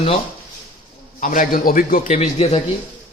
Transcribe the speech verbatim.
আমরা একজন অভিজ্ঞ কেমিস্ট দিয়ে থাকি